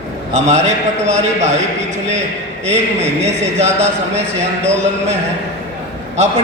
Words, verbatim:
हमारे पटवारी भाई पिछले एक महीने से ज़्यादा समय से आंदोलन में हैं। अपने